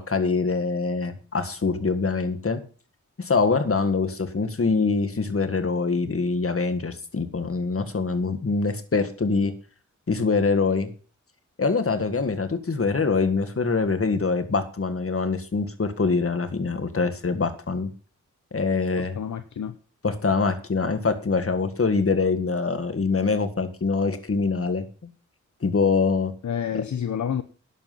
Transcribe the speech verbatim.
accadere assurdi ovviamente. E stavo guardando questo film sui, sui supereroi, gli Avengers, tipo, non, non sono un, un esperto di, di supereroi. E ho notato che a me tra tutti i supereroi il mio supereroe preferito è Batman, che non ha nessun superpotere alla fine, oltre ad essere Batman. Porta E la macchina. porta la macchina. Infatti faceva molto ridere il, il meme con Franchino il criminale. Tipo... Eh, eh, sì, sì, con la